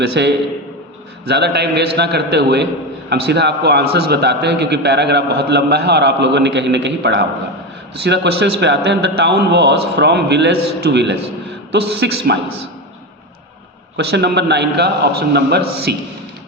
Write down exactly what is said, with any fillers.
वैसे ज़्यादा time waste ना करते हुए हम सीधा आपको आंसर्स बताते हैं, क्योंकि पैराग्राफ बहुत लंबा है और आप लोगों ने कहीं ना कहीं पढ़ा होगा। तो सीधा क्वेश्चंस पे आते हैं। The town was from village to village, तो six miles. Question number nine का ऑप्शन नंबर सी।